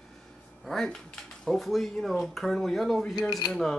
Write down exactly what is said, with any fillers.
Alright, hopefully, you know, Colonel Young over here is gonna